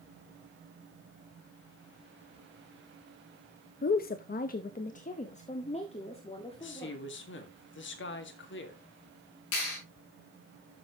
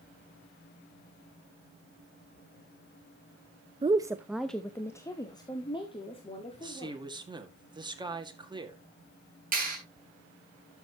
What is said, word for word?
Who supplied you with the materials for making this wonderful work? The sea was smooth. The skies clear.